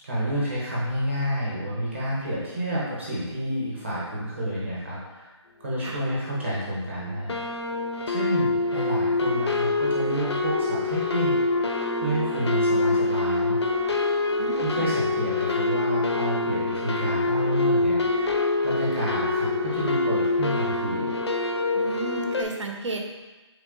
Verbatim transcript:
การเลือกใช้คำง่ายๆหรือว่ามีการเปรียบเทียบกับสิ่งที่อีกฝ่ายคุ้นเคยเนี่ยครับก็จะช่วยให้เข้าใจตรงกันนะซึ่งหลายๆคนนะครับก็จะเลือกพวกศัพท์เทคนิคเพื่อให้คุยกันสบายๆเนาะคุณเคยสังเกตไหมครับว่าพอเปลี่ยนวิธีการเล่าเรื่องเนี่ยบรรยากาศครับก็จะดูเปิดขึ้นทันที อืมเคยสังเกต